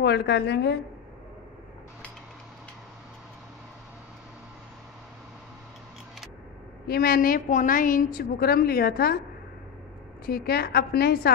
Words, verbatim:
Hold कर लेंगे। ये मैंने पौना इंच बुकरम लिया था, ठीक है, अपने हिसाब